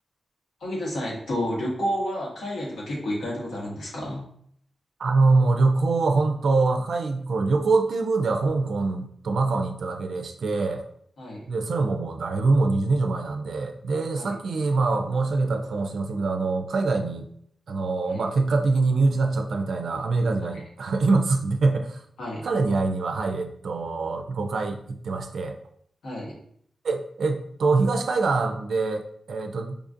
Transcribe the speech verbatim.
萩田さん、えっと、旅行は海外とか結構行かれたことあるんですか？あの、もう旅行は本当、若い頃、旅行っていう分では香港とマカオに行っただけでして、はい、で、それももうだいぶもうにじゅうねん以上前なんで、で、はい、さっき、まあ、申し上げたかもしれませんけど、あの、海外に、あの、まあ、はい、結果的に身内になっちゃったみたいなアメリカ人がい、はい、いますんで、はい、彼に会いには、はい、えっと、ごかい行ってまして、はい、で、えっと、東海岸で、えっと、